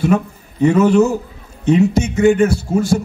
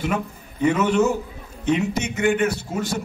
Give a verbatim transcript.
ఈరోజు integrated schools